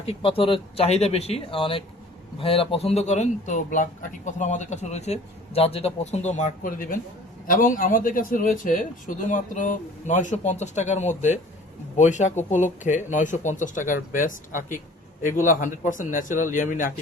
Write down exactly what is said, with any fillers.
আকিক পাথরের চাহিদা বেশি, অনেক ভাইয়েরা পছন্দ করেন, তো ব্ল্যাক আকিক পাথর আমাদের কাছে রয়েছে, যার যেটা পছন্দ মার্ক করে দিবেন। এবং আমাদের কাছে রয়েছে শুধুমাত্র নয়শো পঞ্চাশ টাকার মধ্যে বৈশাখ উপলক্ষে নয়শো পঞ্চাশ টাকার বেস্ট আকিক, এগুলা হান্ড্রেড পার্সেন্ট ন্যাচারাল ইয়ামিনী আকিক।